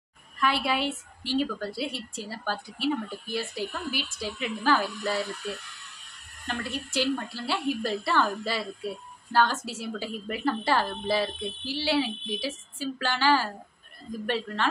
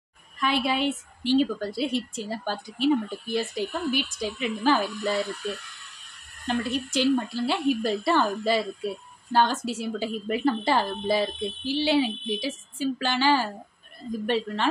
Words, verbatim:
Hi guys, நீங்கள் இப்போ பார்த்துட்டு ஹிப் செயின் தான் பார்த்துருக்கீங்க. நம்மள்ட்ட பியர்ஸ் டைப்பும் பீட்ஸ் டைப் ரெண்டுமே அவைலபிளாக இருக்குது. நம்மள்ட்ட ஹிப் செயின் மட்டும் இல்லைங்க, ஹிப் பெல்ட்டும் அவைலபிளாக இருக்குது. நாகஸ் டிசைன் போட்ட ஹிப் பெல்ட் நம்மள்ட்ட அவைலபிளாக இருக்குது. இல்லை என்கிட்ட சிம்பிளான ஹிப் பெல்ட் வேணாலும்